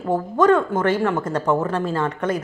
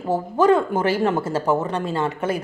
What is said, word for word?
ஒவ்வொரு முறையும் நமக்கு இந்த பௌர்ணமி நாட்களை